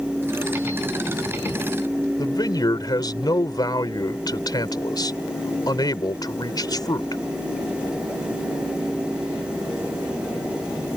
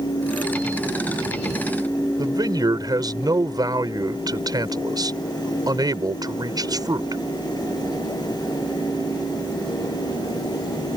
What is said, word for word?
The vineyard has no value to Tantalus, unable to reach its fruit.